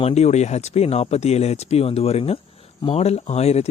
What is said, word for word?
வண்டியுடைய ஹெச்பி நாற்பத்தி ஏழு ஹெச்பி வந்து வருங்க. மாடல் ஆயிரத்தி